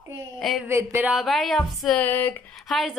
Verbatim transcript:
Evet, beraber yaptık. Her zaman